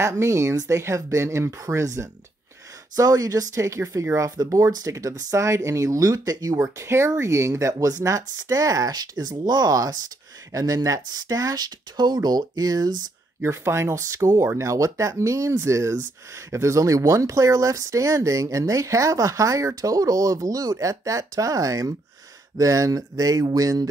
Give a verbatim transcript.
That means they have been imprisoned. So you just take your figure off the board, stick it to the side. Any loot that you were carrying that was not stashed is lost, and then that stashed total is your final score. Now, what that means is, if there's only one player left standing and they have a higher total of loot at that time, then they win